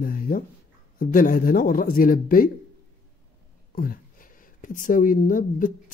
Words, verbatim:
هنايا الضلع هذا هنا والراس ديال بي هنا كتساوي لنا